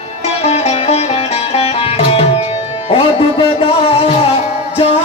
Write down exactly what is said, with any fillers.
ओ दुबदा